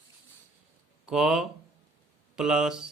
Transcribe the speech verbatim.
क प्लस